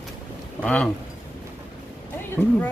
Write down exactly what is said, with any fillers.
Wow.